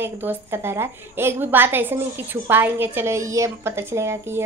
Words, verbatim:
एक दोस्त का तरह एक भी बात ऐसे नहीं कि छुपाएंगे, चलो ये पता चलेगा कि ये